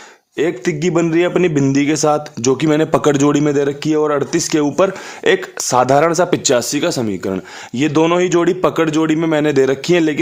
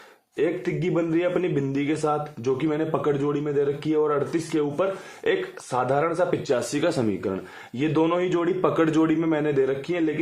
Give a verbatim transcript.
एक तिग्गी बन रही है अपनी बिंदी के साथ, जो कि मैंने पकड़ जोड़ी में दे रखी है, और अड़तीस के ऊपर एक साधारण सा पिचासी का समीकरण। ये दोनों ही जोड़ी पकड़ जोड़ी में मैंने दे रखी है, लेकिन